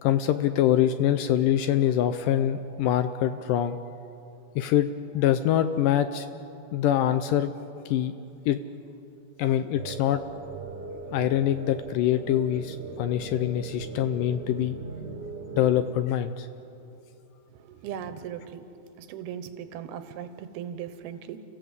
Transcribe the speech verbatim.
comes up with the original solution is often marked wrong. If it does not match the answer key, it I mean it's not ironic that creative is punished in a system meant to be developed minds. Yeah, absolutely. Students become afraid to think differently